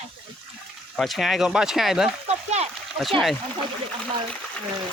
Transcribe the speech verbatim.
Bỏ ngay còn bao ngay nữa. Bỏ ngay.